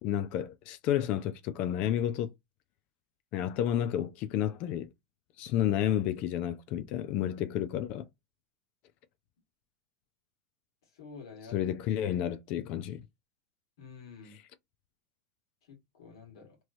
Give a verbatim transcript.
なんかストレスの時とか悩み事、ね、頭の中大きくなったり、そんな悩むべきじゃないことみたいな生まれてくるから、そうだね、あそれでクリアになるっていう感じ。うん、結構なんだろう。